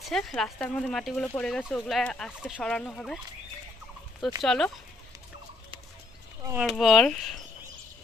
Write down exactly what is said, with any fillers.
যাচ্ছে, রাস্তার মধ্যে মাটিগুলো পড়ে গেছে, ওগুলো আজকে সরানো হবে। তো চলো। আমার বর